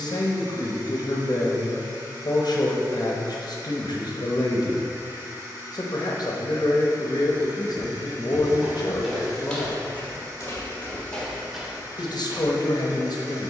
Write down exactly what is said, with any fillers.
scientifically determined that falls short of that which distinguishes a lady. So perhaps a literary career would be something more than a joke after all. He's destroyed her happiness forever.